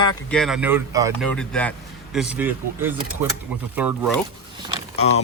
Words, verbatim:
Again, I noted, uh, noted that this vehicle is equipped with a third row. Um,